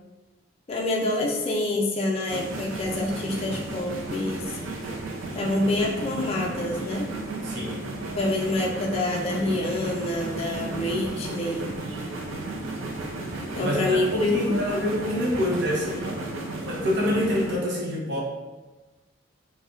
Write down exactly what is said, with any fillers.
Na minha adolescência, na época em que as artistas pop estavam bem aclamadas, né? Sim. Foi a mesma época da, da Rihanna, da Britney. Então, mas pra mim. Eu ela veio um pouquinho depois dessa. Eu também não entendo tanto assim de pop.